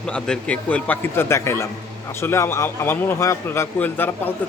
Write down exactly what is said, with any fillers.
আপনাদেরকে কোয়েল পাখিটা দেখাইলাম। আসলে আমার মনে হয় আপনারা কোয়েল যারা পালতে